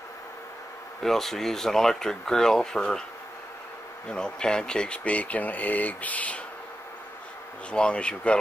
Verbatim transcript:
We also use an electric grill for, you know, pancakes, bacon, eggs, as long as you've got